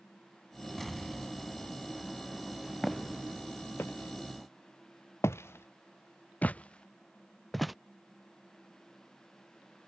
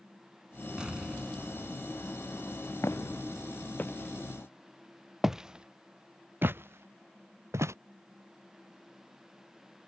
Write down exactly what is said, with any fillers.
(no speech)